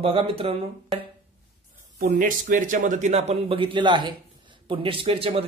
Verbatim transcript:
बघा मित्रांनो, पुन्नेट स्क्वेअरच्या मदतीने आपण बघितलेलं आहे. पुन्नेट स्क्वेअरच्या मदतीने